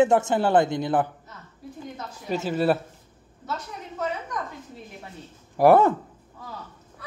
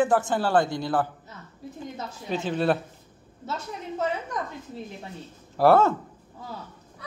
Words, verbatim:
दक्षिणालाई दिने ल पृथ्वीले दक्षिणा पृथ्वीले ल दक्षिणा दिन पर्यो नि त पृथ्वीले पनि हो